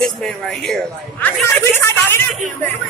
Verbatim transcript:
this man right here, like. I mean, we tried to interview him.